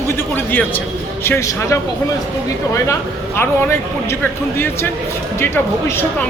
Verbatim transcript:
স্থগিত করে দিয়েছেন, সেই সাজা কখনো স্থগিত হয় না। আরও অনেক পর্যবেক্ষণ দিয়েছেন, যেটা ভবিষ্যতে